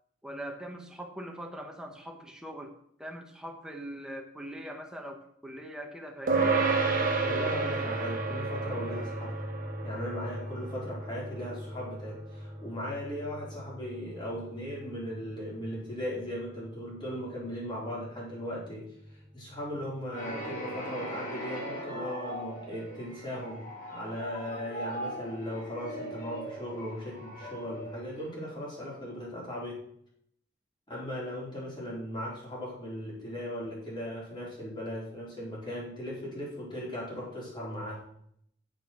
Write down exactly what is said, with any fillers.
ولا بتعمل صحاب كل فترة، مثلا صحاب في الشغل، تعمل صحاب في الكلية مثلا لو في الكلية كده، فاهمني؟ والله انا كل فتره وليا اصحاب. يعني انا معايا كل فتره في حياتي ليها الصحاب بتاعتي. ومعايا ليا واحد صاحبي او اتنين من ال... من الابتدائي زي ما انت بتقول، دول مكملين مع بعض لحد دلوقتي. الصحاب اللي هم بتبقى فتره وتعدي ديت ممكن اه م- تنساهم على، يعني مثلا لو خلاص انت معاهم في شغل ومشيت من الشغل ولا حاجه، دول كده خلاص علاقتك بتتقطع بيهم. اما لو انت مثلا معاك صحابك من الابتدائي ولا كده في نفس البلد في نفس المكان، تلف تلف وترجع تروح تسهر معاه.